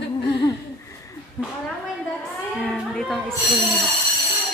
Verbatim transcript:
Yan, dito ang school nila.